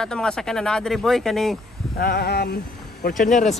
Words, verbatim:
Ito mga sakyan na naadiri boy kaning um, Fortuner